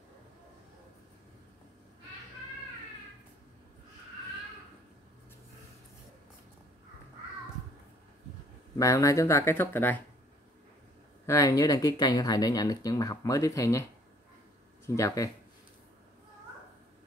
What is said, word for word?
Bài hôm nay chúng ta kết thúc tại đây. Các em nhớ đăng ký kênh của thầy để nhận được những bài học mới tiếp theo nhé. Xin chào các em.